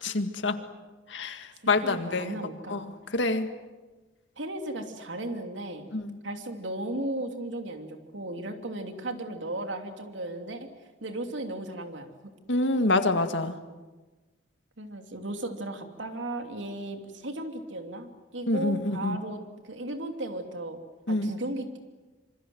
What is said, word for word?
진짜 말도 안 돼. 어, 그러니까 어, 그래. 페레즈가 진짜 잘했는데 음. 갈수록 너무 성적이 안 좋고 이럴 거면 리카르도를 넣어라 할 정도였는데 근데 로선이 너무 잘한 거야. 음, 맞아, 맞아. 그래서 지금 로선 들어갔다가 얘 세 경기 뛰었나? 음, 음, 뛰고 음, 음. 바로 그 일본 때부터 아 두 음. 경기